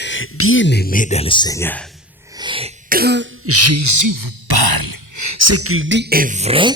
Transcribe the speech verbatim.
Bien-aimés dans le Seigneur, quand Jésus vous parle, ce qu'il dit est vrai,